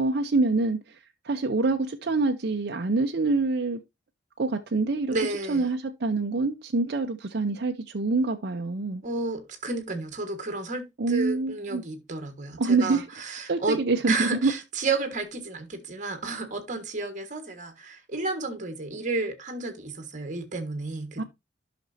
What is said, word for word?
하시면은 사실 오라고 추천하지 않으실 것 같은데 이렇게 추천을 네. 하셨다는 건 진짜로 부산이 살기 좋은가 봐요. 어 그니깐요. 저도 그런 어. 설득력이 있더라고요. 아 네. 제가 설득이 어 되셨네요. 지역을 밝히진 않겠지만 어떤 지역에서 제가 일 년 정도 이제 일을 한 적이 있었어요, 일 때문에. 아. 그